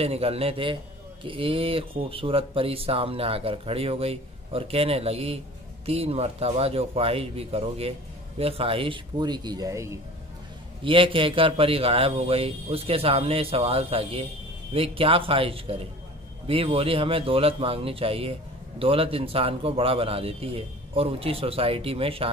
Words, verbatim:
निकलने थे कि एक खूबसूरत परी सामने आकर खड़ी हो गई और कहने लगी, तीन मर्तबा जो ख्वाहिश भी करोगे वे ख्वाहिश पूरी की जाएगी। यह कहकर परी गायब हो गई। उसके सामने सवाल था कि वे क्या ख्वाहिश करें। बीवी बोली, हमें दौलत मांगनी चाहिए। दौलत इंसान को बड़ा बना देती है और ऊंची सोसाइटी में शामिल